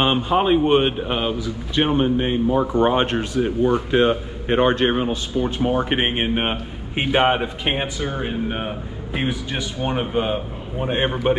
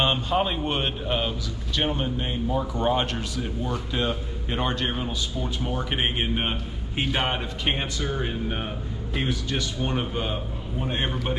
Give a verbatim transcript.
Um, Hollywood uh, was a gentleman named Mark Rogers that worked uh, at R J Reynolds Sports Marketing, and uh, he died of cancer, and uh, he was just one of uh, one of everybody.